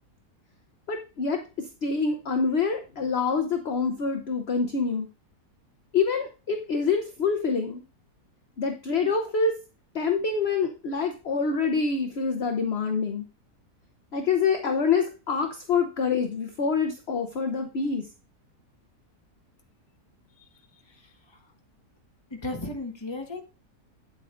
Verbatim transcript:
But yet, staying unaware allows the comfort to continue, even if it isn't fulfilling. The trade off feels tempting when life already feels the demanding. I can say awareness asks for courage before it's offered the peace. Definitely, I think